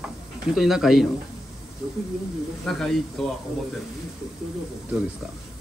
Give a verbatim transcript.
本当に仲いいの？仲いいとは思ってる。どうですか？